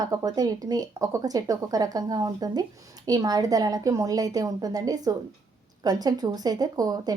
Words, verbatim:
కాకపోతే వీటిని ఒక్కొక్క చెట్టు ఒక్కొక్క రకంగా ఉంటుంది. ఈ మామిడి దళాలకి ముళ్ళు అయితే ఉంటుందండి. సో కొంచెం చూసి అయితే కో